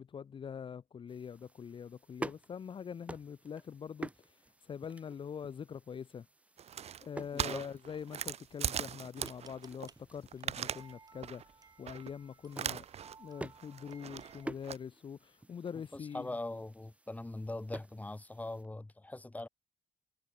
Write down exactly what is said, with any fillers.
بتودي ده كلية وده كلية وده كلية، بس اهم حاجة ان احنا بن- في الاخر برضو سايبالنا اللي هو ذكرى كويسة. بالظبط. آه زي ما انت بتتكلم كده احنا قاعدين مع بعض، اللي هو افتكرت ان احنا كنا في كذا، وايام ما كنا آه، في دروس ومدارس و- وفسحة ومدرسين. بقى وكلام من ده، والضحك مع الصحاب، حصة